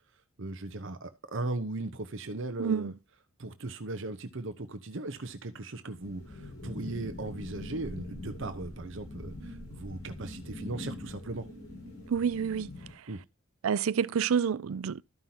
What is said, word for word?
heu, je veux dire un un ou une professionnelle, Mmh. heu, pour te soulager un petit peu dans ton quotidien? Est-ce que c'est quelque chose que vous pourriez envisager, heu, de de par, heu, par exemple, heu, vos capacités financières tout simplement? Oui, oui, oui. Mmh. Bah, c'est quelque chose où de